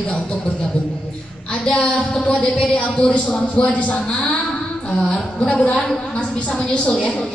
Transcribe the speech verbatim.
untuk bergabung. Ada Ketua D P D Ampuri Solangkua di sana. Uh, mudah-mudahan masih bisa menyusul ya.